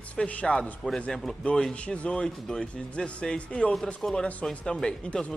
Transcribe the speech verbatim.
fechados, por exemplo, dois de X oito, dois de dezesseis e outras colorações também. Então, se